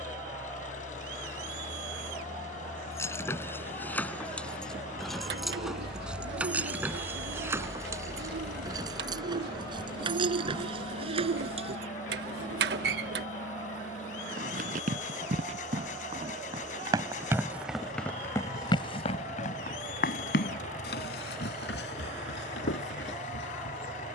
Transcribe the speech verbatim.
(no speech)